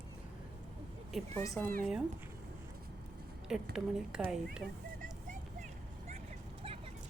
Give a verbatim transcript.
ഇപ്പോൾ സമയം എട്ട് മണിക്കായിട്ടോ.